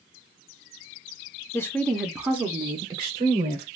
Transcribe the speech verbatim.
This reading had puzzled me extremely.